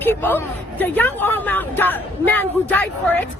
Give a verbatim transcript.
people, the young old men who died for it.